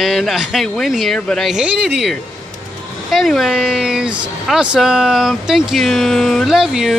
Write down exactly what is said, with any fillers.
And I win here, but I hate it here. Anyways, awesome. Thank you. Love you.